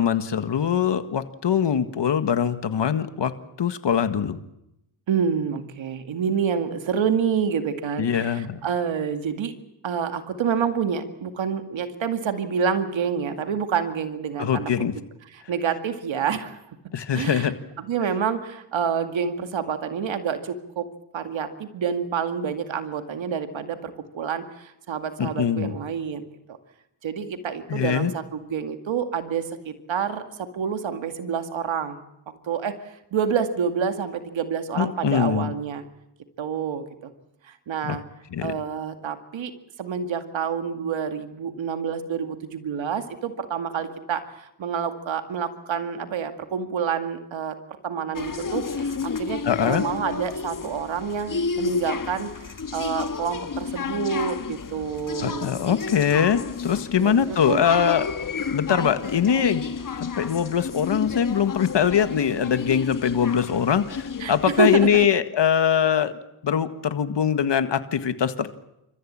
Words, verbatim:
Momen seru waktu ngumpul bareng teman waktu sekolah dulu. Mmm, oke. Ini nih yang seru nih gitu kan. Iya, Eee, jadi, eee, aku tuh memang punya bukan ya kita bisa dibilang geng ya, tapi bukan geng dengan tanda oke. kutip negatif ya. Tapi memang, eee, geng persahabatan ini agak cukup variatif dan paling banyak anggotanya daripada perkumpulan sahabat-sahabatku yang Mhm, lain gitu. Jadi kita itu dalam oke. satu geng itu ada sekitar sepuluh sampai sebelas orang waktu eh dua belas dua belas sampai tiga belas orang pada Mhm, awalnya gitu gitu. Nah, oke. eee, tapi semenjak tahun dua ribu enam belas, dua ribu tujuh belas itu pertama kali kita mengeluka melakukan apa ya, perkumpulan, eee, pertemanan gitu tuh, akhirnya kita Heeh. malah ada satu orang yang meninggalkan, eee, kelompok tersebut gitu. Heeh, oke. Terus gimana tuh? Eee, bentar, Mbak, ini sampai dua belas orang saya belum pernah lihat nih ada geng sampai dua belas orang. Apakah ini, eee, berhu terhubung dengan aktivitas ter